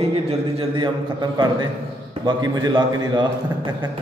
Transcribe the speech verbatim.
ठीक है, जल्दी जल्दी हम ख़त्म कर दें, बाकी मुझे लग नहीं रहा।